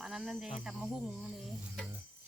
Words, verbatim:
อันนั้นนั่นเด้ตำมะฮุ่งนั่นเด้